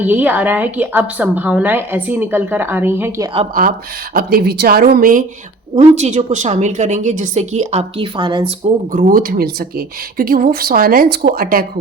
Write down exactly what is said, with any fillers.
यही आ रहा है कि अब संभावनाएं ऐसी निकल कर आ रही हैं कि अब आप अपने विचारों में उन चीज़ों को शामिल करेंगे जिससे कि आपकी फाइनेंस को ग्रोथ मिल सके, क्योंकि वो फाइनेंस को अटैक